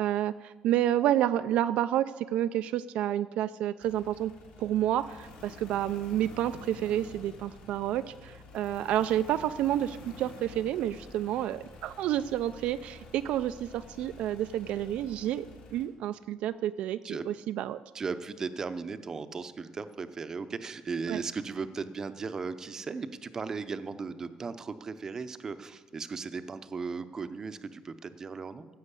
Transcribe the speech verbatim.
Heu, mais heu, ouais, l'art l'art baroque, c'est quand même quelque chose qui a une place, heu, très importante pour moi parce que, bah, mes peintres préférés, c'est des peintres baroques. Heu, alors j'avais pas forcément de sculpteur préféré, mais justement, heu, quand je suis rentrée et quand je suis sortie, heu, de cette galerie, j'ai eu un sculpteur préféré qui Tu est as aussi baroque. tu as pu déterminer ton ton sculpteur préféré, OK. Et Ouais. est-ce que tu veux peut-être bien dire, heu, qui c'est? Et puis tu parlais également de de peintres préférés. Est-ce que est-ce que c'est des peintres, heu, connus? Est-ce que tu peux peut-être dire leur nom?